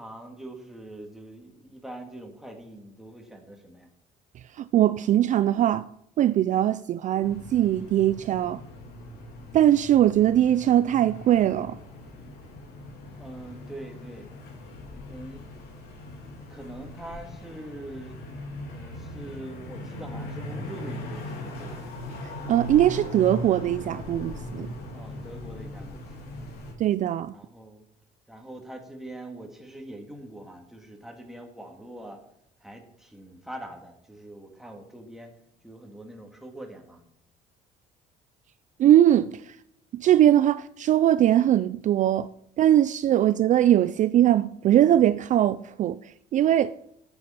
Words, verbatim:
常就是就是一般这种快递你都会选择什么呀？我平常的话会比较喜欢寄 D H L，但是我觉得 D H L 太贵了。嗯，对对，嗯，可能它是，呃，是我记得好像是欧洲的一个公司，呃，应该是德国的一家公司。啊，德国的一家公司。对的。然后，然后它这边我其实也用过嘛，就是它这边网络还挺发达的，就是我看我周边就有很多那种收货点嘛。嗯，这边的话收获点很多，但是我觉得有些地方不是特别靠谱，因为